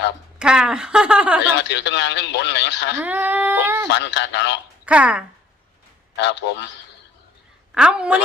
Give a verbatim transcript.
ครับค่ะแต่ยังถือขึ้นล่างขึ้นบนอะไรนะผมฟันคักนะเนาะค่ะครับผมเอา